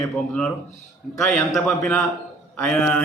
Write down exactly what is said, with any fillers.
పంపుతున్నారు. ఇంకా ఎంత పంపినా ఆయన